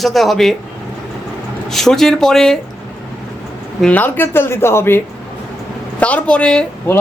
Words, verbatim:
সাথে হবে, সুজির পরে নারকেল তেল দিতে হবে, তারপরে